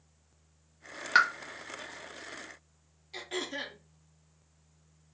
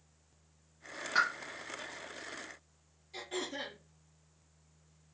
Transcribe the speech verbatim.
(no speech)